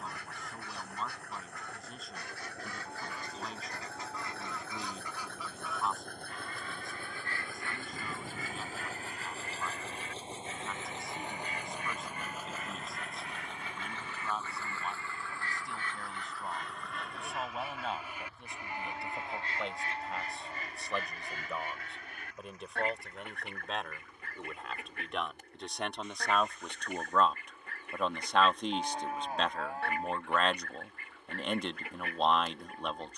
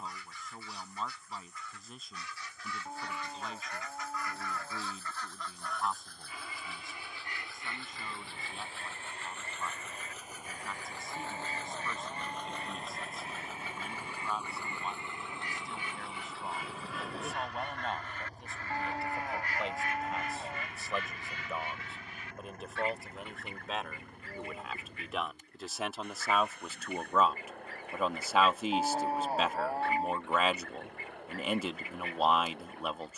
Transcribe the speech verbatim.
was so well marked by its position into the foot of the glacier that we agreed it would be impossible to miss it. The sun shone as yet like a half fire. It had not succeeded in dispersing the thick mists. The wind had dropped somewhat, but was still fairly strong. We saw well enough that this would be a difficult place to pass sledges and dogs, but in default of anything better, it would have to be done. The descent on the south was too abrupt, but on the southeast it was better and more gradual, and ended in a wide, level